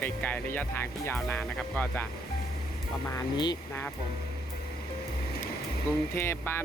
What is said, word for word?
ไกลๆระยะทางที่ยาวนานนะครับก็จะประมาณนี้นะครับผมกรุงเทพบ้าน